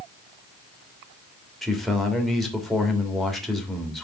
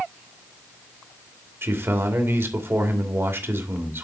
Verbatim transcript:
She fell on her knees before him and washed his wounds.